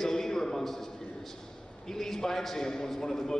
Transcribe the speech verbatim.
He's a leader amongst his peers. He leads by example and is one of the most